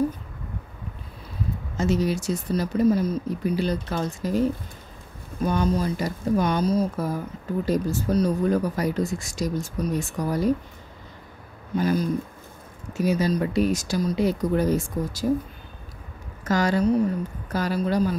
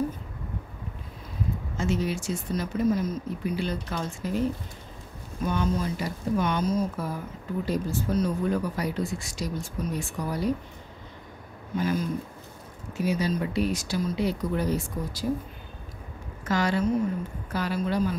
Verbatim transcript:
అది వేడి చేస్తున్నప్పుడు మనం ఈ పిండిలోకి కావాల్సినవి వాము అంటారు కదా, వాము ఒక టూ టేబుల్ స్పూన్, నువ్వులు ఒక five to six table spoon వేసుకోవాలి. మనం తినేదాన్ని బట్టి ఇష్టం ఉంటే ఎక్కువ కూడా వేసుకోవచ్చు. కారము మనం కారం కూడా మనం